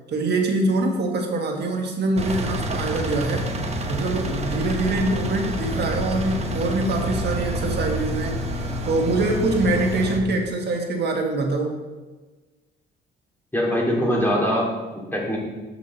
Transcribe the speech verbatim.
तो ये चीज़ जो है ना फोकस बढ़ाती है और इसने मुझे फायदा दिया है, मतलब धीरे धीरे इम्प्रूवमेंट दिख रहा है। और और भी काफ़ी सारी एक्सरसाइजेज हैं, तो मुझे कुछ मेडिटेशन के एक्सरसाइज के बारे में बताओ यार। भाई देखो, मैं ज़्यादा टेक्निक